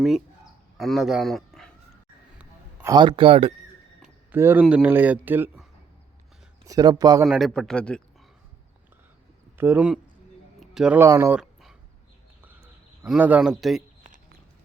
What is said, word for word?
Me அன்னதானம். ஆற்காடு பேருந்து நிலையத்தில் சிறப்பாக நடைபெற்றது. பெரும் திரளானோர் அன்னதானத்தை